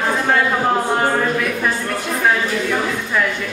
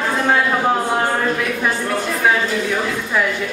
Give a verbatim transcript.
Herkese merhabalar. Beyefendimiz sizden geliyor. Bizi tercih